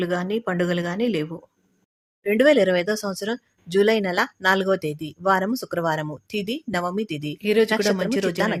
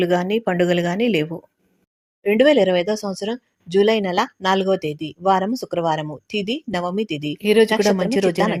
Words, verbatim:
కానీ పండుగలు కానీ లేవు. రెండు వేల ఇరవై ఐదో సంవత్సరం జూలై నెల నాలుగవ తేదీ వారము శుక్రవారము, తిథి నవమి తిథి. ఈ రోజు కూడా మంచి రోజు.